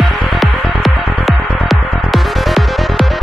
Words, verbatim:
(no speech)